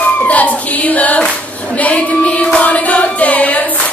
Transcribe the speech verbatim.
That tequila making me wanna go dance.